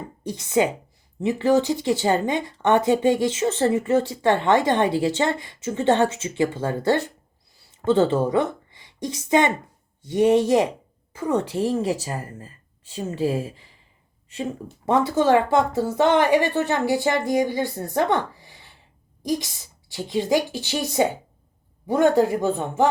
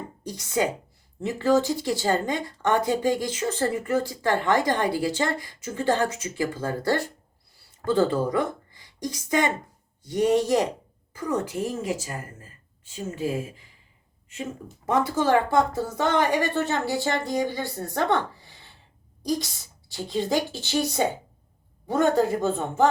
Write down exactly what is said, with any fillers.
X'e nükleotit geçer mi? A T P geçiyorsa nükleotitler haydi haydi geçer. Çünkü daha küçük yapılarıdır. Bu da doğru. X'ten Y'ye protein geçer mi? Şimdi şimdi mantık olarak baktığınızda Aa, evet hocam geçer diyebilirsiniz ama X çekirdek içi ise burada ribozom var.